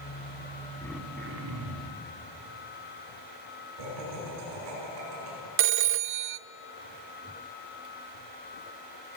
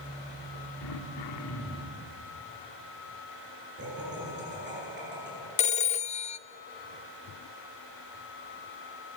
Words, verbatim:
(no speech)